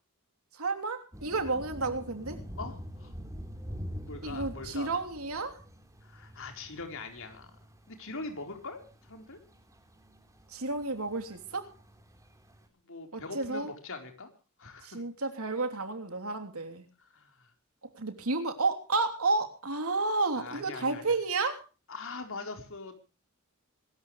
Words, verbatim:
설마? 이걸 먹는다고 근데? 어? 뭘까? 이거 뭘까? 지렁이야? 아, 지렁이 아니야. 근데 지렁이 먹을걸? 사람들? 지렁이를 먹을 수 있어? 뭐 배고프면 어째서? 먹지 않을까? 진짜 별걸 다 먹는다 사람들. 어 근데 비 오면 어? 아! 어? 아 아, 이거 아니야, 아니야, 아니야. 달팽이야? 아, 맞았어.